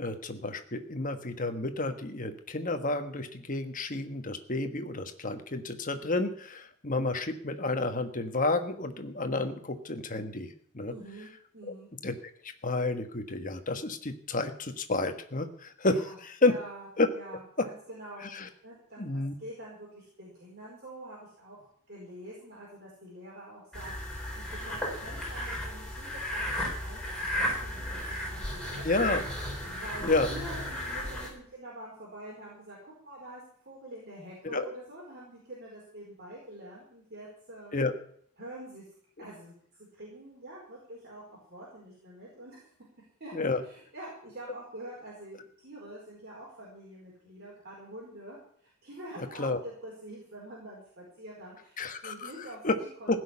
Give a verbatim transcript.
Äh, zum Beispiel immer wieder Mütter, die ihren Kinderwagen durch die Gegend schieben, das Baby oder das Kleinkind sitzt da drin. Mama schiebt mit einer Hand den Wagen und im anderen guckt sie ins Handy, ne? Mhm, mhm. Dann denke ich: „Meine Güte, ja, das ist die Zeit zu zweit", ne? Ja, ja, ganz genau. Ne, da das Mhm. geht dann wirklich den Kindern so, habe ich auch gelesen, also, dass die Lehrer auch sagen: „Die Kinder, wenn es dann jetzt in die Schule kommt, dann seid achtsam mit dem Handy", Ja, ne? Weil ja, früher sind die mit uns im Kinderwagen vorbei und haben gesagt: „Guck mal, da ist 'n Vogel in der Hecke" ja, oder so, und haben die Kinder das nebenbei gelernt und jetzt, äh, ja, hören sie's also, sie kriegen, ja, wirklich auch auch Worte nicht mehr mit und ja, ja, ich habe auch gehört, also, Tiere sind ja auch Familienmitglieder, grade Hunde, die na werden auch klar. depressiv, wenn man beim Spaziergang die nicht auf sich